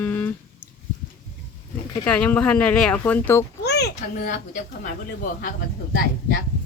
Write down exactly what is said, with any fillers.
เขาเจ้ายังบ่ทันได้แล้วฝนตกทางเหนือกูจะเข้ามาบ่เลยบ่หากับมันถูกได้จัก